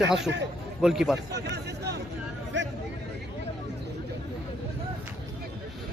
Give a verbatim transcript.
Hasu goalkeeper.